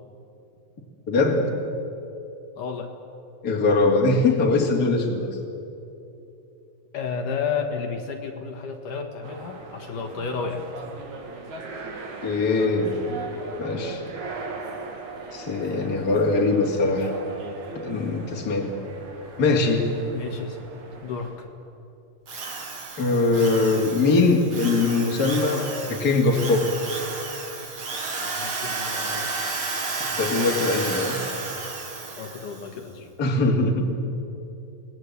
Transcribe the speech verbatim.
بجد؟ اه والله. ايه الغرابة دي؟ هو ايه الصندوق الاسود اصلا؟ آه ده اللي بيسجل كل حاجه الطياره بتعملها عشان لو الطياره وقعت. ايه، ماشي. بس يعني غ- غريبة الصراحة التسمية. ماشي. ماشي يا سيدي، دورك. آه، مين المسمى The King of Pop؟ ممكن آه، ده في مايكل أنجلو. اه كنت اقول مايكل انجلو.